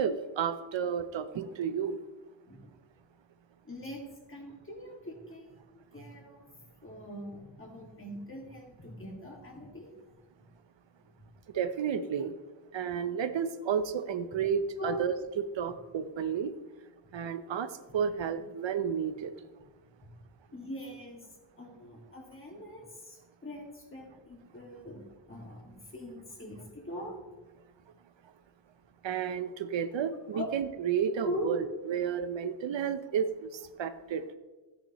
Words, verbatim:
After talking to you. Let's continue taking care of uh, our mental health together, Amity. Definitely. And let us also encourage others to talk openly and ask for help when needed. Yes, uh, awareness spreads when people uh, feel safe to talk. And together we can create a world where mental health is respected.